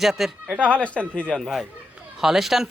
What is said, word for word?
জাতের? এটা Holstein Friesian ভাই। হলস্টাইন